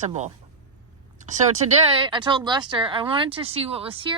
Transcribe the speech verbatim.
So today I told Lester I wanted to see what was here.